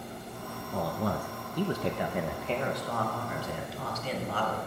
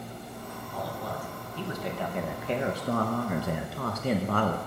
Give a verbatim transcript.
all at once. He was picked up in a pair of small arms and tossed in bodily.